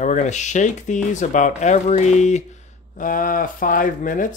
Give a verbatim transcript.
Now we're going to shake these about every uh, five minutes.